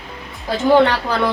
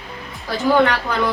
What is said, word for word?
અજમો નાખવાનો